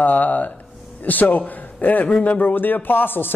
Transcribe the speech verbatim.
Uh, so uh, remember what the apostles said.